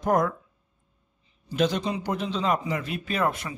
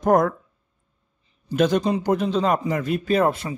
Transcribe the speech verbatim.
তারপর যতক্ষণ পর্যন্ত না আপনার ভিপিআর অপশন